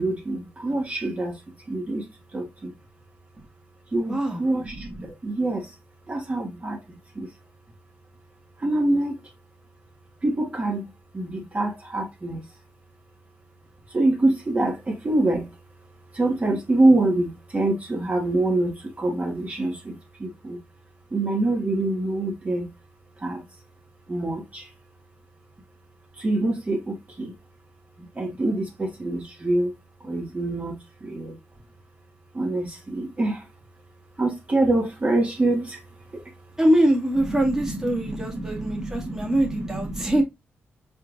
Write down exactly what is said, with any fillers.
He would brush shoulders with him. They used to talk to him. He would Wow. brush shoulders. Yes, that's how bad it is. And I'm like, people can be that heartless. So you could see that I feel like sometimes even when we tend to have one or two conversations with people, we might not really know them that much to even say, okay, I think this person is real or is not real. Honestly, I'm scared of friendships. I mean, from this story you just told me, trust me, I'm already doubting.